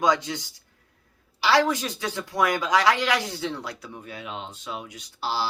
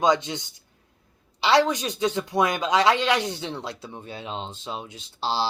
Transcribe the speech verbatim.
but just, I was just disappointed, but I, I, I just didn't like the movie at all, so just, uh...